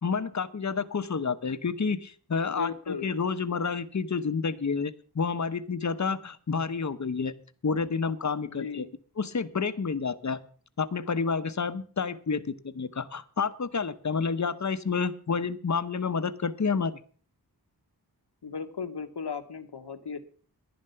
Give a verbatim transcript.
मन काफ़ी ज़्यादा खुश हो जाता है क्योंकि अ, आजकल बिल्कुल। के रोज़मर्रा की जो ज़िंदगी है, वो हमारी इतनी ज़्यादा भारी हो गई है। पूरे दिन हम काम ही करते रहते जी। हैं, उससे एक ब्रेक मिल जाता है, अपने परिवार के साथ टाइम व्यतीत करने का। आपको क्या लगता है मतलब यात्रा इसमें वही मामले में मदद करती है हमारी? बिल्कुल, बिल्कुल, आपने बहुत ही